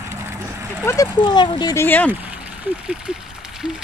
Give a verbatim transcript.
What'd the pool ever do to him?